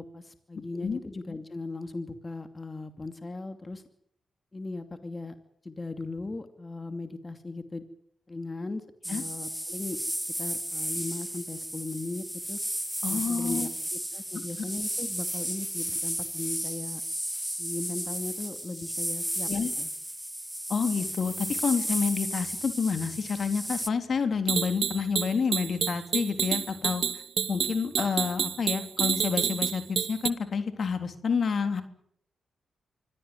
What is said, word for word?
pas paginya gitu Mhm. juga jangan langsung buka, eee, ponsel, terus ini ya, Kak, kayak jeda dulu, eee, meditasi gitu ringan, se Ya. eee, paling sekitar, eee, lima sampai sepuluh menit gitu, eee, sebelum Oh, beraktivitas. Nah, heeh biasanya itu heeh. bakal ini sih, berdampak di kayak di mentalnya tuh lebih kayak siap Ya. gitu. Oh gitu, tapi kalau misalnya meditasi itu gimana sih caranya, Kak? Soalnya saya udah nyobain pernah nyobain nih meditasi gitu ya, atau mungkin, eee, apa ya, kalau misalnya baca-baca tipsnya kan katanya kita harus tenang, ha